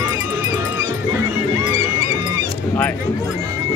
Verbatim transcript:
はい。